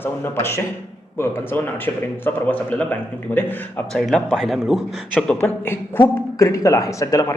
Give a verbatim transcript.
पंचावन्न पाचशे पंचावन्न आठशेपर्यंतचा प्रवास आपल्याला बँक निफ्टीमध्ये अपसाईडला पाहायला मिळू शकतो. पण हे खूप क्रिटिकल आहे सध्याला.